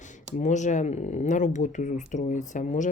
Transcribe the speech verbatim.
може на роботу устроїться, може